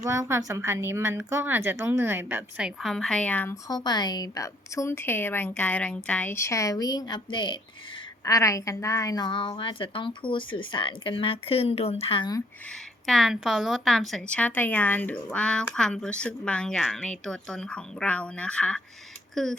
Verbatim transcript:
ว่าความสัมพันธ์นี้มันก็อาจจะต้องเหนื่อยแบบใส่ความพยายามเข้าไปแบบทุ่มเทแรงกายแรงใจแชร์ริ่งอัปเดตอะไรกันได้เนาะก็อาจจะต้องพูดสื่อสารกันมากขึ้นรวมทั้งการ follow ตามสัญชาตญาณหรือว่าความรู้สึกบางอย่างในตัวตนของเรานะคะคือ